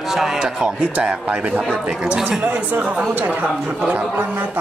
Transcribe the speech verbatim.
จากของที่แจกไปเป็นแท็บเล็ตเด็กจริงๆแล้วเอเซอร์เขาเข้าใจทำเพราะว่ารูปร่างหน้าตา